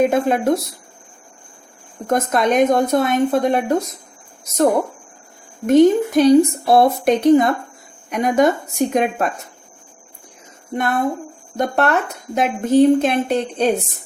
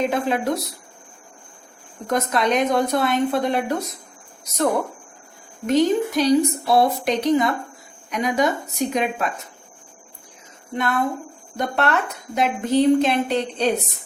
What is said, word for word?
Plate of laddus, because Kalia is also eyeing for the laddus. So Bhim thinks of taking up another secret path. Now the path that Bhim can take is